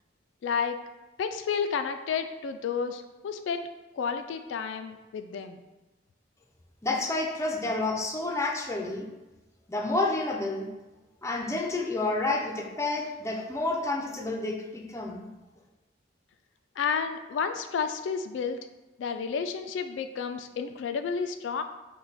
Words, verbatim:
Like pets feel connected to those who spend quality time with them. That's why trust develops so naturally. The more reliable and gentle you are right with a pet, the more comfortable they become. And once trust is built, the relationship becomes incredibly strong.